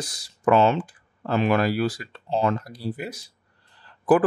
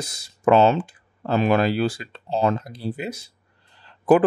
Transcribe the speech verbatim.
This prompt, I'm gonna use it on Hugging Face. Go to